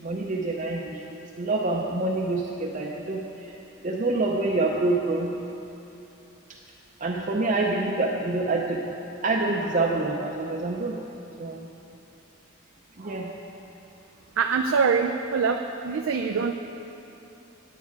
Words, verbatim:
Money dey there, na im be. Love and money goes together. If you don't, there's no love when you are broke, bro. And for me, I believe that you know I don't, I don't deserve love as long as I'm broke. So yeah, I- I'm sorry. Hold up. Did you say you don't?